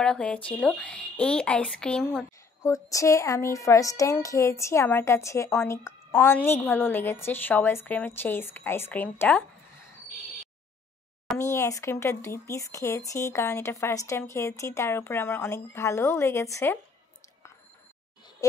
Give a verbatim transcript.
করা হয়েছিল। এই আইসক্রিম হচ্ছে আমি ফার্স্ট টাইম খেয়েছি, আমার কাছে অনেক অনেক ভালো লেগেছে সব আইসক্রিমের চেয়ে আইসক্রিমটা। আমি এই আইসক্রিমটা দুই পিস খেয়েছি কারণ এটা ফার্স্ট টাইম খেয়েছি, তার উপরে আমার অনেক ভালো লেগেছে।